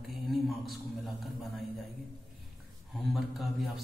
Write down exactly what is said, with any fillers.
इन्हीं मार्क्स को मिलाकर बनाई जाएगी। होमवर्क का भी आप